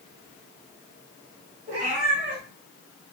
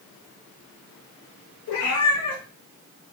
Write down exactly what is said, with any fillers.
(no speech)